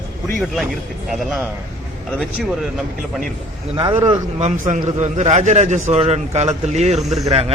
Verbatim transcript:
குறியீடுலாம் இருக்குது. அதெல்லாம் அதை வச்சு ஒரு நம்பிக்கையில் பண்ணியிருக்கோம். இந்த நாகர வம்சங்கிறது வந்து ராஜராஜ சோழன் காலத்திலேயே இருந்திருக்கிறாங்க.